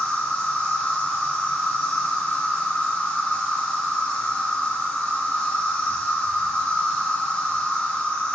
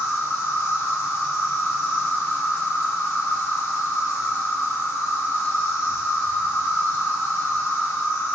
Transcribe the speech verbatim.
(no speech)